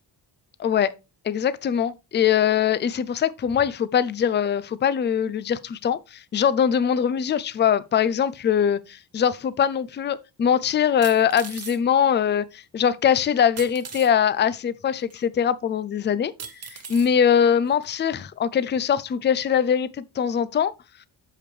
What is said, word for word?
Ouais, exactement et heu et c'est pour ça que pour moi, il faut pas le dire, heu, faut pas le le dire tout le temps. Genre dans de moindres mesures, tu vois? Par exemple, heu, genre faut pas non plus mentir, heu, abusément, heu, genre cacher la vérité à à ses proches et cetera pendant des années. Mais heu, mentir en quelque sorte ou cacher la vérité de temps en temps,